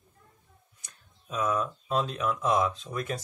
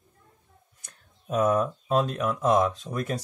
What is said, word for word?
uh, only on off. So we can